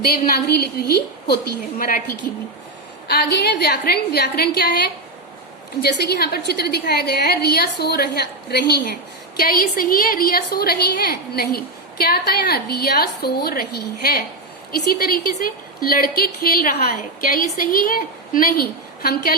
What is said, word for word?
देवनागरी लिपि ही होती है मराठी की भी। आगे है व्याकरण। व्याकरण क्या है, जैसे कि यहाँ पर चित्र दिखाया गया है, रिया सो रहे हैं। क्या ये सही है, रिया सो रहे हैं? नहीं, क्या आता है यहाँ, रिया सो रही है। इसी तरीके से लड़के खेल रहा है, क्या ये सही है? नहीं, हम क्या